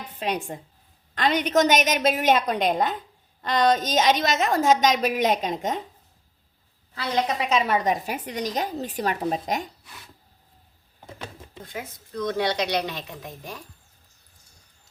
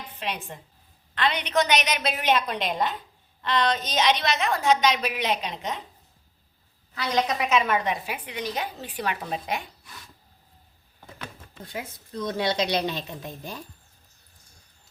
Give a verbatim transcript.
Friends, ಆಮೇಲೆ ಇದಕ್ಕೆ ಒಂದು ಐದಾರು ಬೆಳ್ಳುಳ್ಳಿ ಹಾಕ್ಕೊಂಡೆ ಅಲ್ಲ, ಈ ಅರಿವಾಗ ಒಂದು ಹದಿನಾರು ಬೆಳ್ಳುಳ್ಳಿ ಹಾಕೋಣಕ ಹಂಗೆ ಲೆಕ್ಕ ಪ್ರಕಾರ ಮಾಡಿದಾರೆ ಫ್ರೆಂಡ್ಸ್. ಇದನ್ನೀಗ mixie ಮಾಡ್ಕೊಂಬರ್ತೆ friends. ಪ್ಯೂರ್ ನೆಲಗಡಲೆ ಎಣ್ಣೆ ಹಾಕಂತ ಇದ್ದೆ.